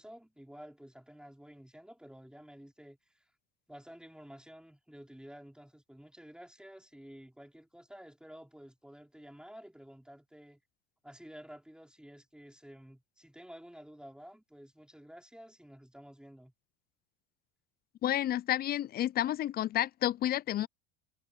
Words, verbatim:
Igual pues apenas voy iniciando, pero ya me diste bastante información de utilidad. Entonces pues muchas gracias y cualquier cosa espero pues poderte llamar y preguntarte así de rápido si es que se, si tengo alguna duda, va. Pues muchas gracias y nos estamos viendo. Bueno, está bien, estamos en contacto, cuídate mucho.